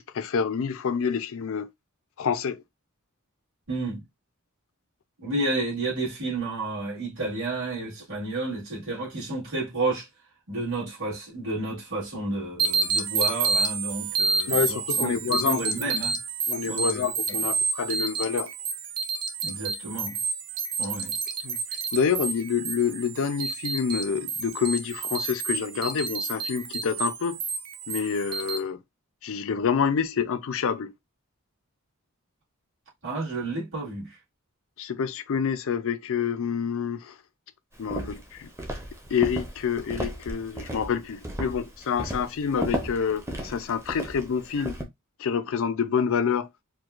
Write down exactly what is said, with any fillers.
je préfère mille fois mieux les films français. Hmm. Oui, il y, a, il y a des films euh, italiens et espagnols, et cetera, qui sont très proches de notre, fa- de notre façon de, de voir. Hein, donc, euh, ouais, surtout qu'on est voisins. Donc, même, hein. On est voisins, donc on a à peu près les mêmes valeurs. Exactement. Ouais. D'ailleurs, le, le, le dernier film de comédie française que j'ai regardé, bon, c'est un film qui date un peu, mais euh, je, je l'ai vraiment aimé, c'est Intouchable. Ah, je ne l'ai pas vu. Je sais pas si tu connais, c'est avec... Euh, je me rappelle plus. Eric, euh, Eric euh, je me rappelle plus. Mais bon, c'est un, c'est un film avec... Euh, ça, c'est un très très bon film qui représente de bonnes valeurs.